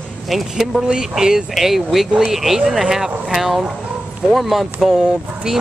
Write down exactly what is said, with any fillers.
And Kimberly is a wiggly eight and a half pound, four month old female.